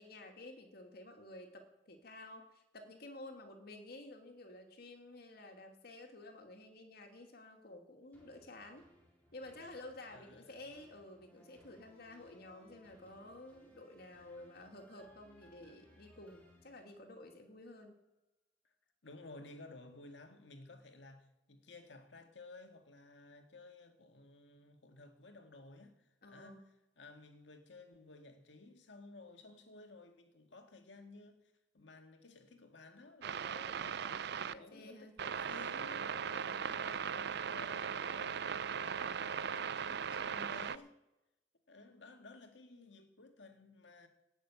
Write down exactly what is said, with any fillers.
nhà cái bình thường thấy mọi người tập thể thao, tập những cái môn mà một mình ấy, giống như kiểu là gym hay là đạp xe các thứ, là mọi người hay nghe nhạc ấy cho cổ cũng đỡ chán. Nhưng mà chắc là lâu dài mình cũng sẽ ừ, mình cũng sẽ thử tham gia hội nhóm xem là có đội nào mà hợp hợp không thì để đi cùng. Chắc là đi có đội sẽ vui hơn. Đúng rồi, đi có đội vui lắm. Mình có thể là chia cặp ra chơi hoặc là chơi cũng hỗn hợp với đồng đội á. Ờ. À, à, mình vừa chơi mình vừa giải trí, xong rồi xong xuôi rồi mình cũng có thời gian như bạn cái sở thích của bạn đó là Đạp xe hả? Đó, đó là cái dịp cuối tuần mà